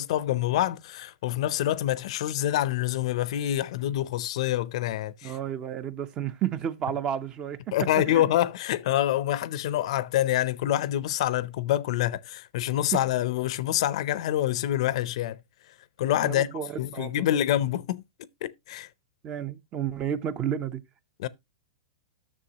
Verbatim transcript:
تقف جنب بعض، وفي نفس الوقت ما يتحشروش زيادة عن اللزوم، يبقى في حدود وخصوصية وكده يعني. اه يبقى يا ريت بس نخف على بعض شويه. ايوه. آه، وما حدش ينق على التاني يعني، كل واحد يبص على الكوبايه كلها، مش ينص على مش يبص على الحاجه الحلوه ويسيب الوحش يعني. كل واحد يا عينه رب في في واسع الجيب اللي والله. جنبه. يعني امنيتنا كلنا دي.